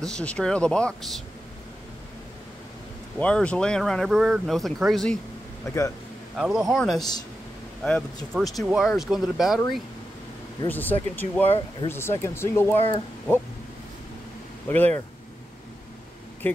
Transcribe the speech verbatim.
This is straight out of the box. Wires are laying around everywhere, nothing crazy. I got out of the harness, I have the first two wires going to the battery. Here's the second two wire, here's the second single wire. Whoop, look at there.